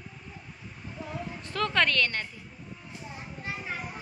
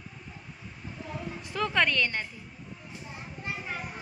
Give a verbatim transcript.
શું કરીએ એનાથી?